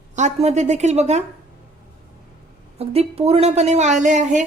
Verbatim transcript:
आतमध्ये देखील बघा अगदी पूर्णपणे वाळले आहे।